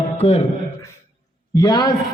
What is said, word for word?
कर या